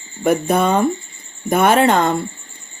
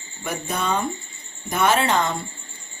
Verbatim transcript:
बद्धां धारणां